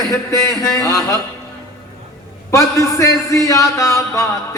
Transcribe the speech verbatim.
कहते हैं पद से ज्यादा बात